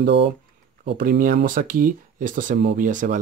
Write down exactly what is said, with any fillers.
Cuando oprimíamos aquí, esto se movía, se balanceaba.